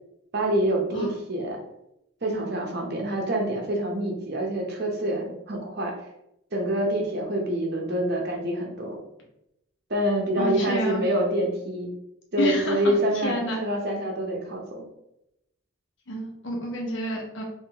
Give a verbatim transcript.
巴黎也有地铁，非常非常方便，它的站点非常密集，而且车次也很很快，整个地铁会比伦敦的干净很多。但比较哦，遗憾这样。是没有电梯，就所以上下天呐，上上下下都得靠走。天呐，我我感觉，呃